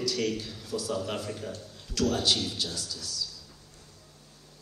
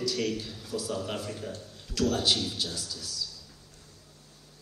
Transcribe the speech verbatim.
take for South Africa to achieve justice.